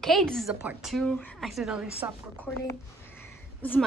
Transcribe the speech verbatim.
Okay, this is a part two. I accidentally stopped recording. This is my